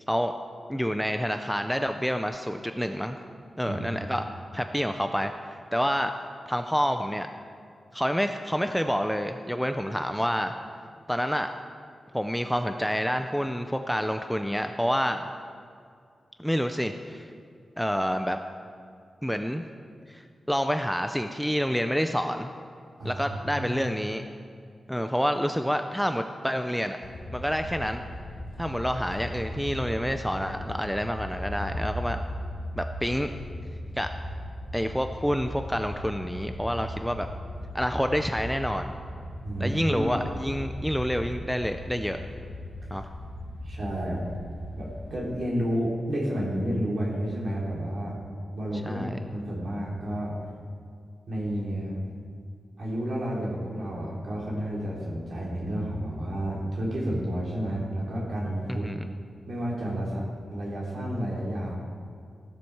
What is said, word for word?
เขาอยู่ในธนาคารได้ดอกเบี้ยประมาณศูนย์จุดหนึ่งมั้งเออนั่นแหละก็แฮปปี้ของเขาไปแต่ว่าทางพ่อผมเนี่ยเขาไม่เขาไม่เคยบอกเลยยกเว้นผมถามว่าตอนนั้นอ่ะผมมีความสนใจด้านหุ้นพวกการลงทุนเงี้ยเพราะว่าไม่รู้สิเอ่อแบบเหมือนลองไปหาสิ่งที่โรงเรียนไม่ได้สอนแล้วก็ได้เป็นเรื่องนี้เออเพราะว่ารู้สึกว่าถ้าหมดไปโรงเรียนอ่ะมันก็ได้แค่นั้นถ้าหมดเราหาอย่างอื่นที่โรงเรียนไม่ได้สอนอ่ะเราอาจจะได้มากกว่านั้นก็ได้แล้วก็มาแบบปิ๊งกับไอ้พวกหุ้นพวกการลงทุนนี้เพราะว่าเราคิดว่าแบบอนาคตได้ใช้แน่นอนและยิ่งรู้อ่ะยิ่งยิ่งรู้เร็วยิ่งได้เลยได้เยอะเนาะใช่แบบก็เรียนรู้เด็กสมัยนี้เรียนรู้ไวด้วยใช่ไหมแบบว่าบอลลงใช่ทุนคนส่วนมากก็ในอายุราวๆเดียวกับพวกเราอะก็ค่อนข้างที่จะสนใจในเรื่องของแบบว่าธุรกิจส่วนตัวใช่ไหมแล้วก็การลงทุนอืมไม่ว่าจะระยะระยะสั้นระยะยาว